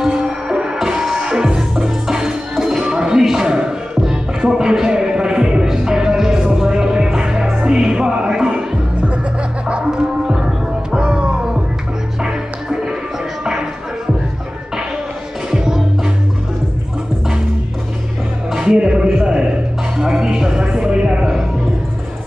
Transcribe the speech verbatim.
Геля побеждает. Отлично, спасибо, ребята.